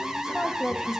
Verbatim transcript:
Start practice.